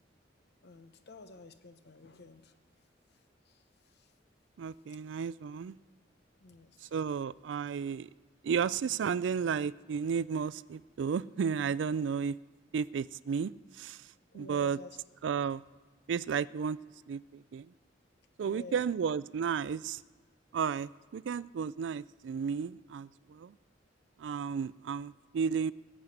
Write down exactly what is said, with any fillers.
And that was how I spent my weekend. Okay, nice one. Yes. So I you're still sounding like you need more sleep though. I don't know if if it's me, Yes, but that's uh feels like you want to sleep again. So yes. weekend was nice. All right, weekend was nice to me as well. Um, I'm feeling